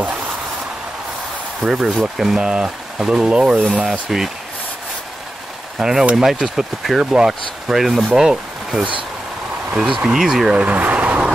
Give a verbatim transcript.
river's looking uh, a little lower than last week. I don't know, we might just put the pier blocks right in the boat because it'll just be easier, I think.